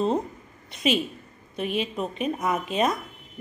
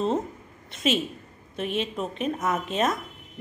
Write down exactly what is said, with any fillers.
to three, तो ये token आ गया